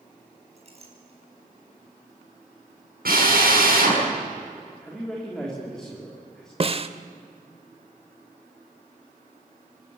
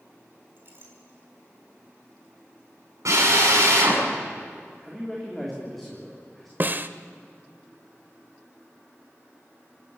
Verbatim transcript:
Have you recognized this?